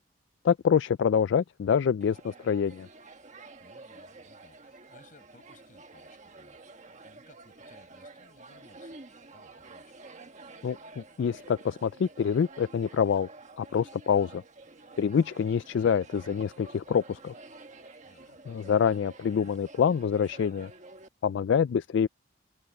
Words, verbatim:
Так проще продолжать даже без настроения. Ну да, ну да. А если пропустил парочку лекций? Или как не потерять настроение и вернуться? Кого проще? Ну, м, если так посмотреть, перерыв– это не провал, а просто пауза. Привычка не исчезает из-за нескольких пропусков. Мгм. М, Заранее придуманный план возвращения помогает быстрее